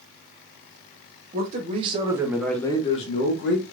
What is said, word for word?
What the Greeks out of him, and I lay there's no great